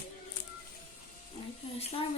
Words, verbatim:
Arkadaşlar